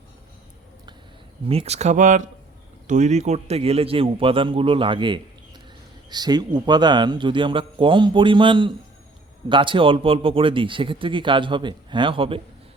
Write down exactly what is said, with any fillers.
Mix খাবার তৈরি করতে গেলে যে উপাদানগুলো লাগে সেই উপাদান যদি আমরা কম পরিমাণ গাছে অল্প অল্প করে দিই সেক্ষেত্রে কি কাজ হবে? হ্যাঁ হবে,